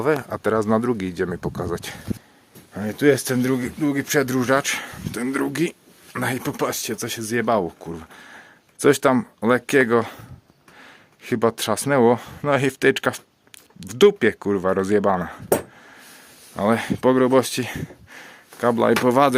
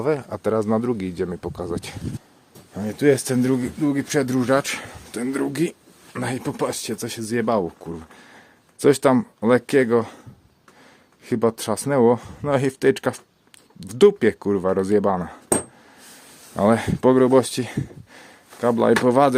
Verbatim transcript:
A teraz na drugi idziemy pokazać. No i tu jest ten drugi, drugi przedłużacz. Ten drugi. No i popatrzcie, co się zjebało, kurwa. Coś tam lekkiego chyba trzasnęło. No i wtyczka w dupie, kurwa, rozjebana. Ale po grubości kabla i powady